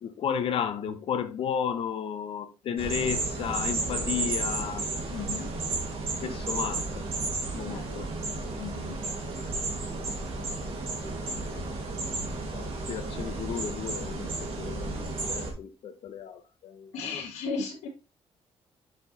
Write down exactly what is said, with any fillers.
un cuore grande, un cuore buono, tenerezza, empatia, questo manca molto. Azioni future pure rispetto alle altre.